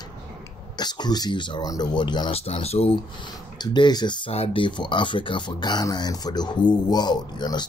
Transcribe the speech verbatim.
exclusives around the world, you understand? So today is a sad day for Africa, for Ghana, and for the whole world, you understand?